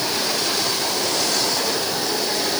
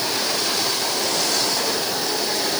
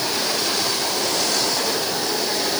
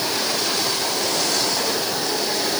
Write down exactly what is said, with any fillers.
(no speech)